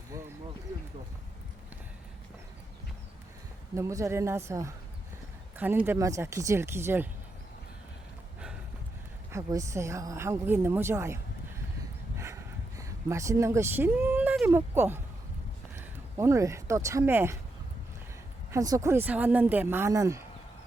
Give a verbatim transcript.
너무 잘 해놔서 가는 데마다 기절 기절 하고 있어요. 한국이 너무 좋아요. 맛있는 거 신나게 먹고, 오늘 또 참외 한 소쿠리 사왔는데 만원,